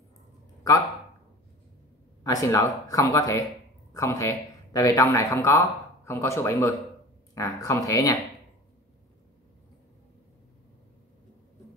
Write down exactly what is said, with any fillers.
có à, xin lỗi không có thể không thể tại vì trong này không có không có số bảy mươi, à, không thể nha.